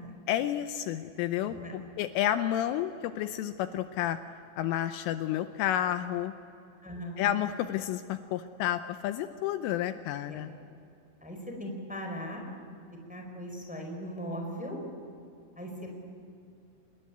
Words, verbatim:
É isso, entendeu? Porque é a mão que eu preciso para trocar a marcha do meu carro, é a Aham. mão que eu preciso para cortar, para fazer tudo, né, cara. É. Aí você tem que parar, ficar com isso aí no móvel, aí você